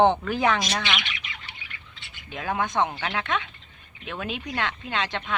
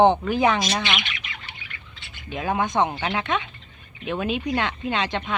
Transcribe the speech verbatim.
ออกหรือยังนะคะเดี๋ยวเรามาส่องกันนะคะเดี๋ยววันนี้พี่นาพี่นาจะพา